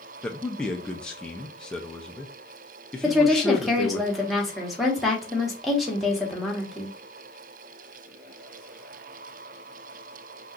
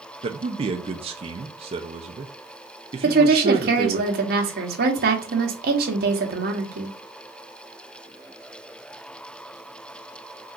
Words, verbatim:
That would be a good scheme, said Elizabeth. If the tradition of carriage loads and massacres runs back to the most ancient days of the monarchy.